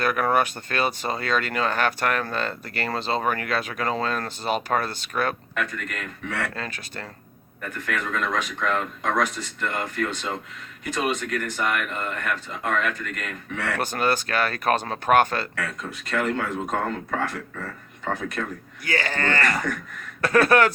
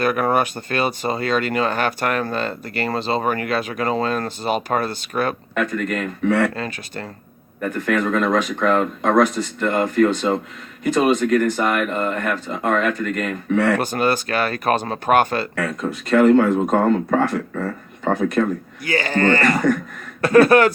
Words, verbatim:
They're going to rush the field, so he already knew at halftime that the game was over and you guys were going to win. This is all part of the script. After the game, man. Interesting. That the fans were going to rush the crowd, or rush the, the uh, field, so he told us to get inside uh, halftime or after the game. Man, listen to this guy. He calls him a prophet. Man, Coach Kelly, might as well call him a prophet, man. Prophet Kelly. Yeah.